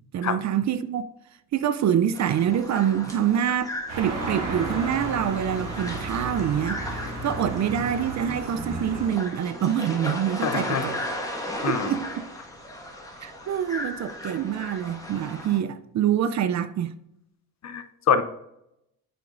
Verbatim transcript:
แต่บางครั้งพี่ก็พี่ก็ฝืนนิสัยนะด้วยความทำหน้าปริบๆอยู่ข้างหน้าเราเวลาเรากินข้าวอย่างเงี้ยก็อดไม่ได้ที่จะให้เขาสักนิดนึงอะไรประมาณนั้นเข้าใจปะอืมเออกระจกเก่งมากเลยหมาพี่อะรู้ว่าใครรักไงส่วน